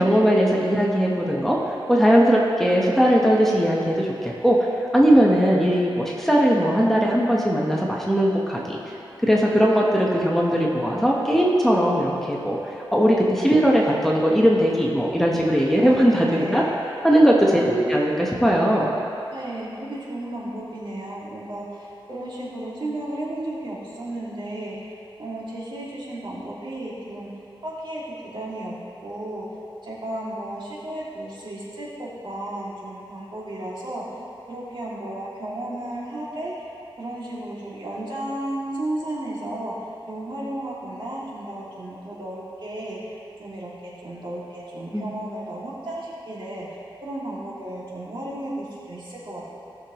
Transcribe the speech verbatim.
경험에 대해서 이야기해 보는 거 뭐 자연스럽게 수다를 떨듯이 이야기해도 좋겠고 아니면은 이 뭐 식사를 뭐 한 달에 한 번씩 만나서 맛있는 곳 가기. 그래서 그런 것들은 그 경험들을 모아서 게임처럼 이렇게 뭐 "어 우리 그때 십일 월에 갔던 거 이름 대기." 뭐 이런 식으로 얘기를 해 본다든가 하는 것도 재미있지 않을까 싶어요. 네. 되게 좋은 방법이네요. 뭔가 그런 식으로 생각을 해본 적이 없었는데 어 제시해 주신 방법이 좀 하기에도 부담이 없고 제가 한번 시도해 볼 수 있을 법한 좀 방법이라서 그렇게 한번 경험을 하되 그런 식으로 좀 연장생산해서 좀 활용하거나 좀 더 좀 더 넓게 좀 이렇게 좀 넓게 좀 음. 경험을 더 확장시키는 그런 방법을 좀 활용해 볼 수도 있을 것 같아요.